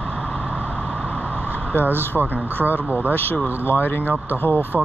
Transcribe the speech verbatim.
Yeah, this is fucking incredible. That shit was lighting up the whole fucking